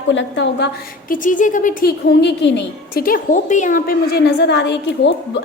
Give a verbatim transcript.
आपको लगता होगा कि चीज़ें कभी ठीक होंगी कि नहीं। ठीक है, होप भी यहाँ पे मुझे नज़र आ रही है कि होप